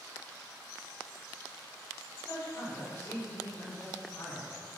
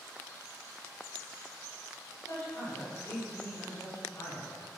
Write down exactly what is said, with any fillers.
Solch Ansatz liegt nicht an ihrem Preis.